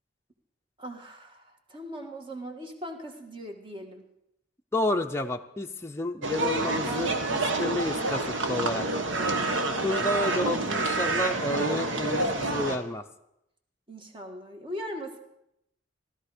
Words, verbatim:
Ah, tamam o zaman İş Bankası diyor diyelim. Doğru cevap. Biz sizin yanılmanızı istemeyiz kasıtlı olarak. Bunda öyle oldu. İnşallah e, yönetmenimiz bizi uyarmaz. İnşallah. Uyarmasın.